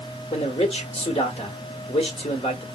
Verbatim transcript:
When the rich Sudatta wished to invite the